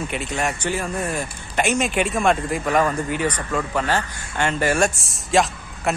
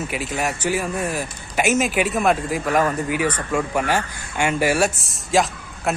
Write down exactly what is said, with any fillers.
கிடைக்கல. ஆக்சுவலி வந்து டைமே கிடைக்க மாட்டேங்குது இப்போலாம் வந்து வீடியோஸ் அப்லோட் பண்ண. And let's yeah